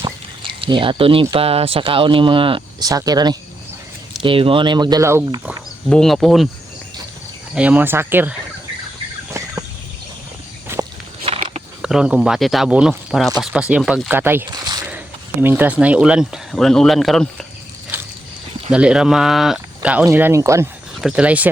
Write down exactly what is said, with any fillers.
ni ato ni pa sa kaon ni mga sakira ni kay mao na magdala og bunga pohon ay mga sakir karon kung bati ta abono para paspas yung pagkatay mintras na ulan ulan-ulan karon dali ra ma kaon nila ning kuan fertilizer.